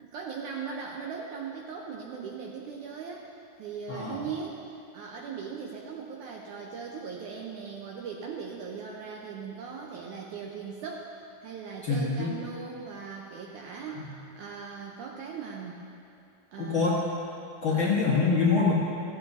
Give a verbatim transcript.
Có những năm nó nó đứng trong cái top mà những bãi biển đẹp nhất thế giới á, thì uh, thiên nhiên à, ở trên biển thì sẽ có một cái vài trò chơi thú vị cho em nè. Ngoài cái việc tắm biển tự do ra thì mình có thể là chèo thuyền súp hay là chơi cano, và kể cả à, có cái mà à, có có cái này cái môn